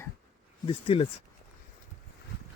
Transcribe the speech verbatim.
दिसतीलच.